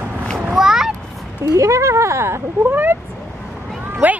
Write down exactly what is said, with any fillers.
What? Yeah. What? Wait.